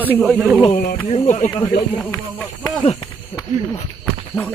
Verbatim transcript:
Allah.